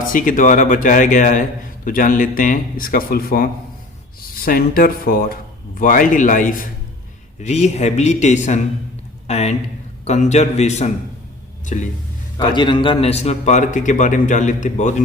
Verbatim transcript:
फारसी के द्वारा बचाया गया है। तो जान लेते हैं इसका full form. Centre for wild life rehabilitation and conservation. चलिए काजीरंगा नेशनल पार्क के बारे में जान लेते हैं। बहुत